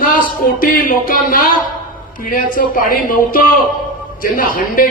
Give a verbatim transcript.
पन्नास कोटी लोकांना पिण्याचं पाणी नव्हतं, ज्यांना हंडे